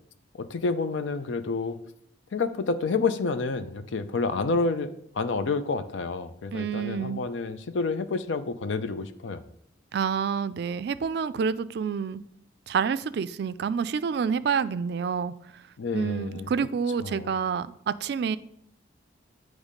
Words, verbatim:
어떻게 보면은 그래도 생각보다 또 해 보시면은 이렇게 별로 안 어려울 안 어려울 것 같아요. 그래서 일단은 음. 한번은 시도를 해 보시라고 권해 드리고 싶어요. 아 네. 해 보면 그래도 좀 잘할 수도 있으니까 한번 시도는 해 봐야겠네요. 음 네. 그리고 그쵸. 제가 아침에